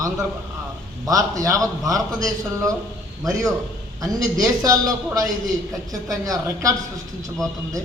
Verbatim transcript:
ఆంధ్ర భారత యావత్ భారతదేశంలో మరియు అన్ని దేశాల్లో కూడా ఇది ఖచ్చితంగా రికార్డ్ సృష్టించబోతుంది.